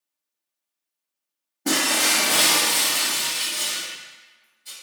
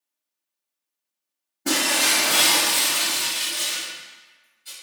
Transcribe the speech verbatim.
(no speech)